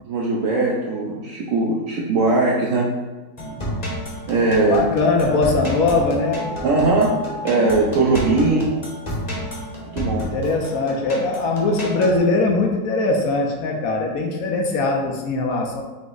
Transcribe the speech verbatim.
João Gilberto, Chico, Chico Buarque, né? É... Bacana, Bossa Nova, né? Aham, uhum. é, Tom Jobim. Muito bom. Interessante. A, a música brasileira é muito interessante, né, cara? É bem diferenciada, assim, em relação